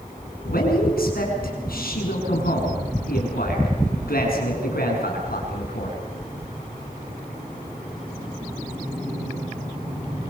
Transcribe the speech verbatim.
When do you expect she will come home? He inquired, glancing at the grandfather clock in the corner.